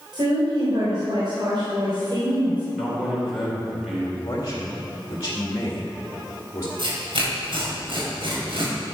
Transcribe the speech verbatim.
Soon he heard his wife's harsh voice singing. Not one of them in question, which he made, was